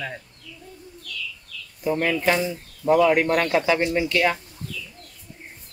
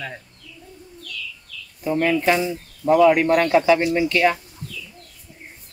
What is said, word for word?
तो मेनखान बाबा अड़ी मारंग कथा बिन मेन केआ